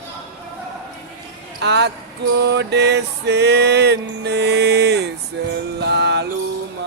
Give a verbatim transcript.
Aku di sini selalu